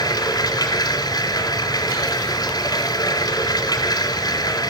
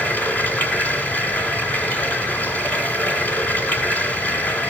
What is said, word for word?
(no speech)